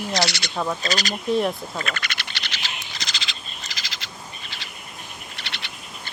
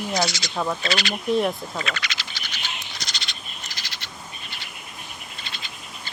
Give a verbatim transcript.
নিয়ে আসবে খাবারটা, ওর মুখেই আছে খাবার।